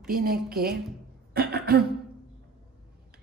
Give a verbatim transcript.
viene che